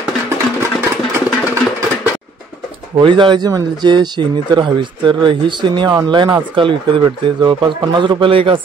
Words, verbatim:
होळी जाळायची म्हणजे शेणी तर हवीच, तर ही शेणी ऑनलाईन आजकाल विकत भेटते, जवळपास पन्नास रुपयाला एक असते।